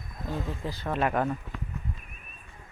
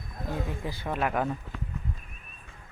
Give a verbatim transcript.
এদিকে সব লাগানো।